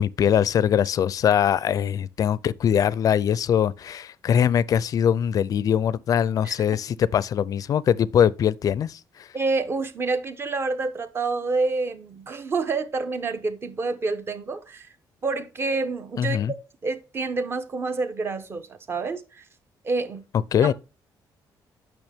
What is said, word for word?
Mi piel al ser grasosa, eh, tengo que cuidarla y eso, créeme que ha sido un delirio mortal. No sé si te pasa lo mismo. ¿Qué tipo de piel tienes? Eh, ush, mira que yo la verdad he tratado de cómo determinar qué tipo de piel tengo, porque mm, yo digo, Ujú. eh, tiende más como a ser grasosa, ¿sabes? Eh, Ok.